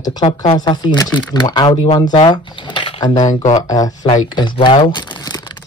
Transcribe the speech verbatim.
The club car sassy and cheap and what Aldi ones are. And then got a flake as well.